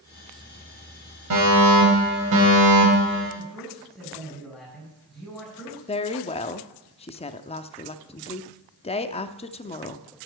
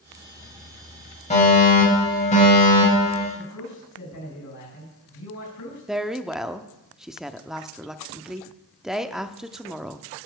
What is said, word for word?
Very well, she said at last reluctantly. Day after tomorrow.